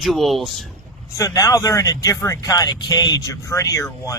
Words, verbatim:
individuals. So now they're in a different kind of cage, a prettier one.